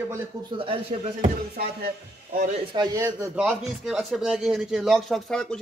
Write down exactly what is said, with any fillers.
बड़े खूबसूरत L shape dressing table के साथ है और इसका ये ड्रॉज भी इसके अच्छे बनाई गई है, नीचे लॉक शॉक सारा कुछ